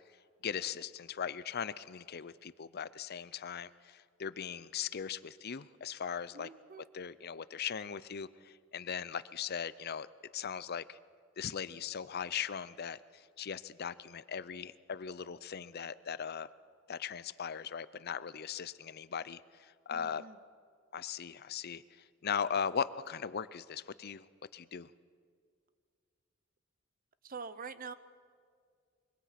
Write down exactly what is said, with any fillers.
get assistance, right? You're trying to communicate with people, but at the same time, they're being scarce with you as far as like what they're, you know, what they're sharing with you. And then, like you said, you know, it sounds like this lady is so high strung that she has to document every every little thing that that uh that transpires, right? But not really assisting anybody. Uh, Mhm. I see, I see. Now, uh, what what kind of work is this? What do you what do you do? So right now